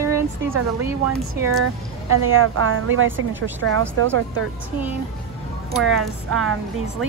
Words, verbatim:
These are the Lee ones here, and they have uh, Levi's Signature Strauss. Those are thirteen, whereas um, these Lee